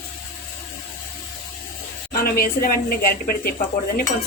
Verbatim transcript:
మనం వేసిన వెంటనే గరిటె పెట్టి తిప్పకూడదండి, కొంచెం